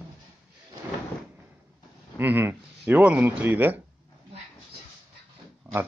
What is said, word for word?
Угу. И он внутри, да?